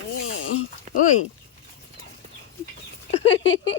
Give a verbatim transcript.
Uy.